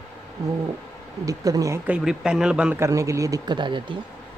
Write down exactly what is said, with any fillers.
वो दिक्कत नहीं है। कई बार पैनल बंद करने के लिए दिक्कत आ जाती है।